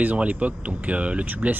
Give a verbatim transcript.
maison à l'époque, donc euh, le tubeless